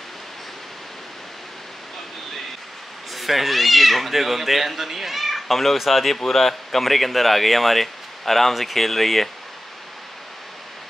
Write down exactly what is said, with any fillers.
Friends देखिए घूमते घूमते हम लोग के साथ ये पूरा कमरे के अंदर आ गई, हमारे आराम से खेल रही है।